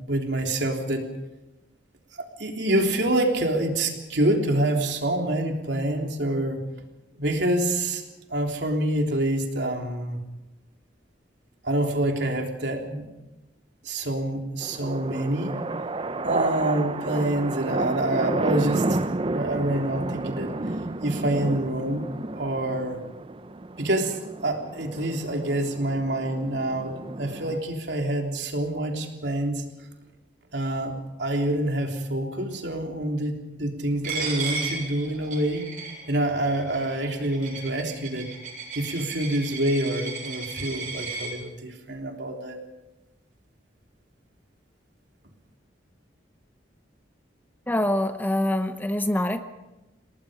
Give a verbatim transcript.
with myself that y- you feel like uh, it's good to have so many plans, or because uh, for me at least, um, I don't feel like I have that so so many uh, plans, and I, I was just uh, right now thinking that if I am wrong, or because uh, at least I guess my mind now, I feel like if I had so much plans, uh, I wouldn't have focus on, on the, the things that I want to do in a way. And I, I, I actually want to ask you that if you feel this way, or, or feel like a little different about that. No, um, it is not a